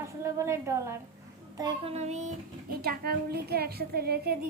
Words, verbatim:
আসলে বলে ডলার। তো এখন আমি এই টাকাগুলিকে একসাথে রেখে দিচ্ছি।